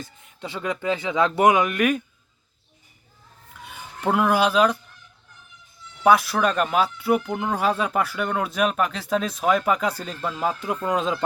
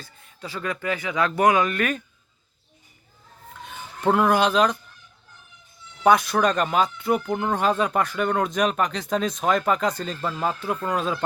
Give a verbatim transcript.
দর্শকেরা প্রাইসটা রাখবো অনলি পনেরো হাজার পাঁচশো টাকা, মাত্র পনেরো হাজার পাঁচশো টাকা। অরিজিনাল পাকিস্তানি ছয় পাকা সিলিং ফ্যান মাত্র পনেরো হাজার